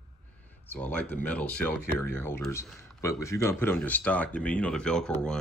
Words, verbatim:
So I like the metal shell carrier holders. But if you're going to put on your stock, I mean, you know, the Velcro one,